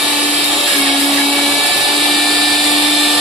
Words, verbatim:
(no speech)